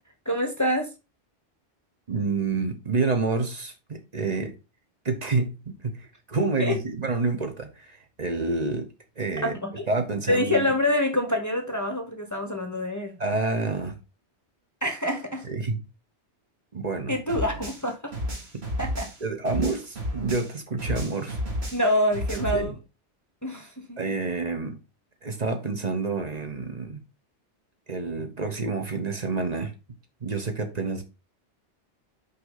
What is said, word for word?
¿Cómo estás? Mm, bien, amor. eh, ¿qué te- ¿Cómo me dije? Bueno, no importa. El, Ah, eh, ok. estaba Te dije el pensando. nombre de mi compañero de trabajo porque estábamos hablando de él. Ah, ok. Y Bueno, tú, amor. eh, amor, yo te escuché, amor. No, dije Ok. no. Eh, Estaba pensando en el próximo fin de semana. Yo sé que apenas